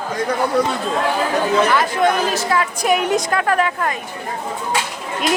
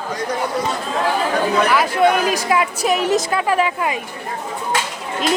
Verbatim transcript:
আসো ইলিশ কাটছে, ইলিশ কাটা দেখাই।